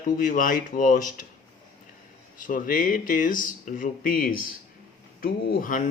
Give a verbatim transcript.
to be whitewashed. So rate is rupees two hundred.